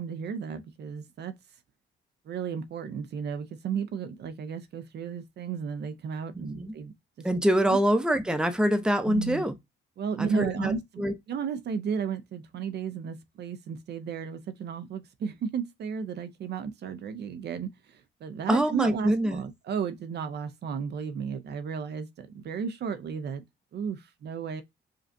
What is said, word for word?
to hear that because that's really important, you know, because some people go, like I guess go through these things and then they come out and Mhm. they just And do it all over again. I've heard of that one Mhm. too. Well, you I've heard know, of that honest to story. be honest, I did. I went to twenty days in this place and stayed there, and it was such an awful experience there that I came out and started drinking again. But that Oh did my not last goodness. long. Oh, it did not last long, believe me. I realized uh, very shortly that, oof, no way.